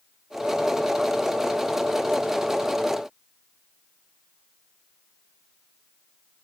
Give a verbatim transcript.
(no speech)